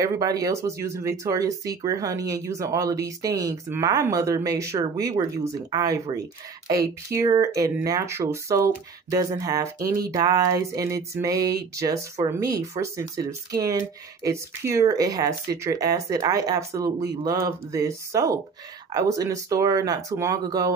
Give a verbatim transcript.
Everybody else was using Victoria's Secret, honey, and using all of these things. My mother made sure we were using Ivory, a pure and natural soap. Doesn't have any dyes, and it's made just for me, for sensitive skin. It's pure. It has citric acid. I absolutely love this soap. I was in the store not too long ago,